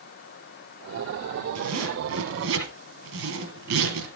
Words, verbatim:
(no speech)